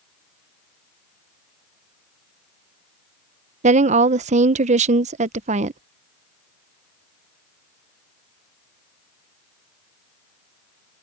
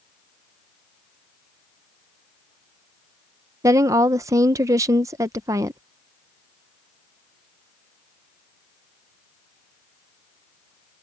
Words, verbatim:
setting all the sane traditions at defiance.